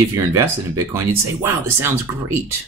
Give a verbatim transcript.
If you're invested in Bitcoin, you'd say, wow, this sounds great.